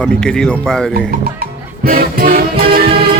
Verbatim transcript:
A mi querido padre.